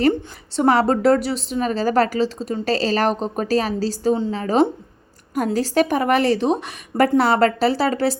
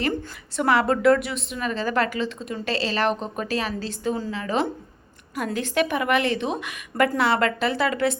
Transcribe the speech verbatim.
So మా బుడ్డోడు చూస్తున్నారు కదా బట్టలు ఉతుకుతుంటే ఎలా ఒక్కొక్కటి అందిస్తూ ఉన్నాడో. అందిస్తే పర్వాలేదు, బట్ నా బట్టలు తడిపేస్తే